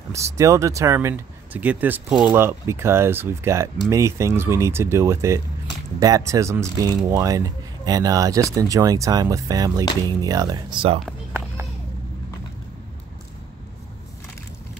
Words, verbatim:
I'm still determined to get this pool up because we've got many things we need to do with it. Baptisms being one, and uh, just enjoying time with family being the other. So